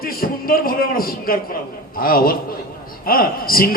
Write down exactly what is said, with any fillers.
সুন্দরভাবে আমরা শৃঙ্গার করাবো। হ্যাঁ, হ্যাঁ।